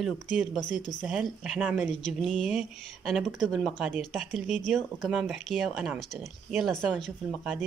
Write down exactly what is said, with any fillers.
حلو كتير بسيط وسهل. رح نعمل الجبنية. أنا بكتب المقادير تحت الفيديو وكمان بحكيها وأنا عم اشتغل. يلا سوا نشوف المقادير.